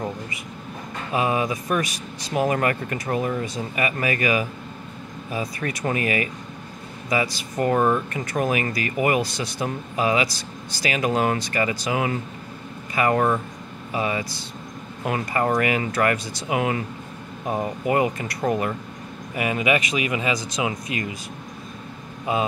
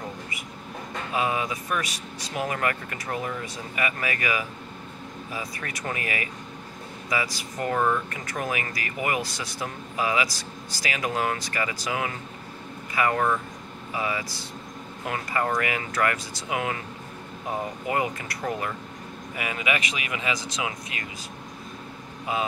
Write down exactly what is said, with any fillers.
microcontrollers. Uh, the first smaller microcontroller is an Atmega uh, three twenty-eight. That's for controlling the oil system. Uh, that's standalone. It's got its own power, uh, its own power in, drives its own uh, oil controller, and it actually even has its own fuse. Uh,